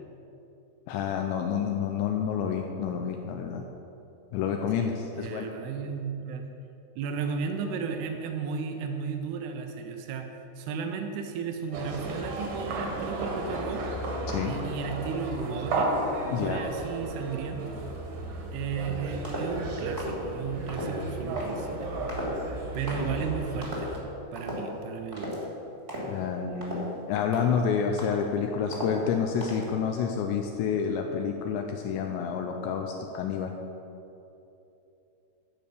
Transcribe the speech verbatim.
Ah, no, no, no, no, no, no lo vi, no lo vi, la verdad. ¿Me lo recomiendas? Es bueno. Ay, ya- Lo recomiendo, pero es, es muy, es muy dura la serie. O sea, solamente si eres un gran fanático de las películas de terror y, Sí, y el estilo gore, gore ya. así sangriento, eh, es un clásico, es un clásico absoluto del cine. Pero igual es muy fuerte para mí, para mi gusto. Ah, ya, ya. Hablando de, o sea, de películas fuertes, no sé si conoces o viste la película que se llama Holocausto Caníbal.